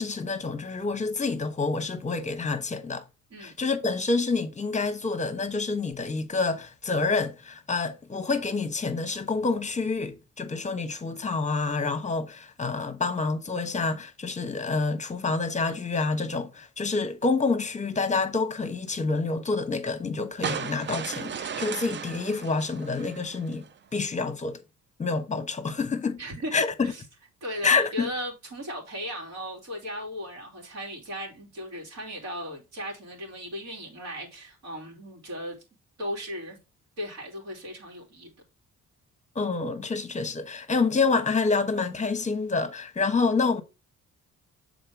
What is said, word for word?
支持那种，就是如果是自己的活，我是不会给他钱的。嗯，就是本身是你应该做的，那就是你的一个责任。呃，我会给你钱的是公共区域，就比如说你除草啊，然后呃帮忙做一下，就是呃厨房的家具啊这种，就是公共区域大家都可以一起轮流做的那个，你就可以拿到钱。就自己叠衣服啊什么的，那个是你必须要做的，没有报酬。对的，我觉得从小培养到做家务，然后参与家，就是参与到家庭的这么一个运营来，嗯，觉得都是对孩子会非常有益的。嗯，确实确实。哎，我们今天晚上还聊得蛮开心的，然后那我们